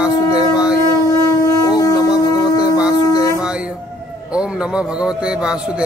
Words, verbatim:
वासुदेवाय। ओम नमः भगवते वासुदेवाय। ओम नमः भगवते वासुदेवाय।